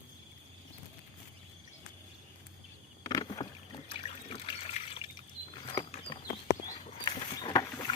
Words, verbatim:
(no speech)